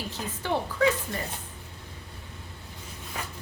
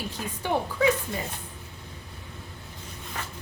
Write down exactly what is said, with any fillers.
He stole Christmas.